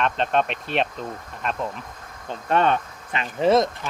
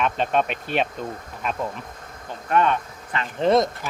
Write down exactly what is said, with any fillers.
ครับแล้วก็ไปเทียบดูนะครับผมผมก็สั่งซื้อ